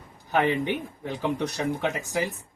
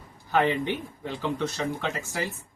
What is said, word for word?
Hi అండి, welcome to Shanmukha textiles.